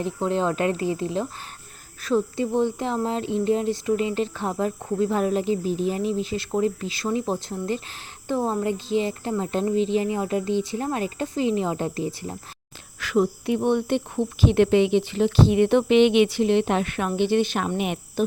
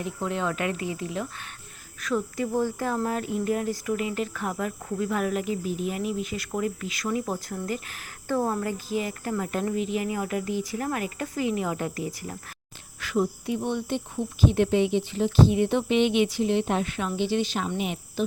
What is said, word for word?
করে অর্ডার দিয়ে দিল। সত্যি বলতে আমার ইন্ডিয়ান রেস্টুরেন্টের খাবার খুবই ভালো লাগে, বিরিয়ানি বিশেষ করে ভীষণই পছন্দের। তো আমরা গিয়ে একটা মাটন বিরিয়ানি অর্ডার দিয়েছিলাম আর একটা ফিরনি অর্ডার দিয়েছিলাম। সত্যি বলতে খুব খিদে পেয়ে গেছিলো, খিদে তো পেয়ে গেছিলোই, তার সঙ্গে যদি সামনে এত